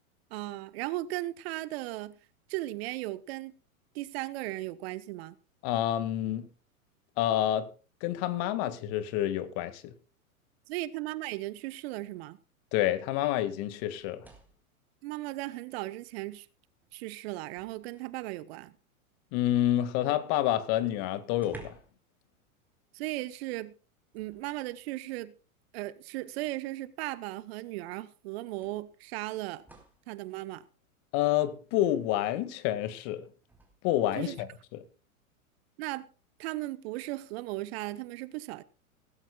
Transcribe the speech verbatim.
啊，然后跟他的这里面有跟第三个人有关系吗？嗯，呃，跟他妈妈其实是有关系的。所以他妈妈已经去世了，是吗？对，他妈妈已经去世了。妈妈在很早之前去去世了，然后跟他爸爸有关，嗯，和他爸爸和女儿都有关。所以是嗯，妈妈的去世，呃，是所以说是爸爸和女儿合谋杀了他的妈妈，呃，不完全是，不完就是全是。那他们不是合谋杀的，他们是不小。